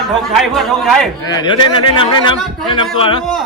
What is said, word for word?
ธงชัยเพื่อธงชัยเดี๋ยวได้นำได้นำได้นำได้นำตัวนะ